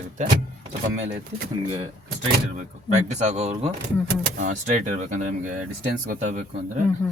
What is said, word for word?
ಇರುತ್ತೆ. ಸ್ವಲ್ಪ ಮೇಲೆ ಎತ್ತಿ ನಿಮಗೆ ಸ್ಟ್ರೈಟ್ ಇರಬೇಕು. ಪ್ರಾಕ್ಟೀಸ್ ಆಗೋವರೆಗೂ ಸ್ಟ್ರೈಟ್ ಇರಬೇಕಂದ್ರೆ ನಿಮಗೆ ಡಿಸ್ಟೆನ್ಸ್ ಗೊತ್ತಾಗಬೇಕು ಅಂದರೆ